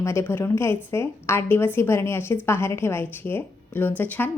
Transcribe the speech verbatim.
मध्ये भरून घ्यायचे. आठ दिवस ही भरणी अशीच बाहेर ठेवायची आहे. लोणचं छान